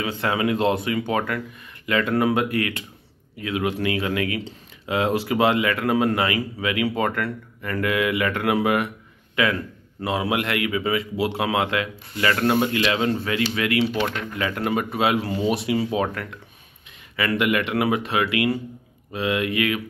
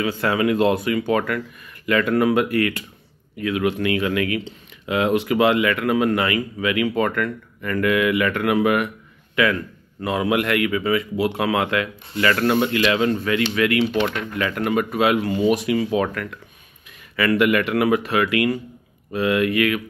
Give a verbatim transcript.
Seven is also important. Letter number eight ये ज़रूरत नहीं करने की। uh, उसके बाद letter number nine very important and later number ten normal है, ये पेपर में बहुत कम आता है। Letter number eleven very very important. Letter number twelve most important and the letter number thirteen ये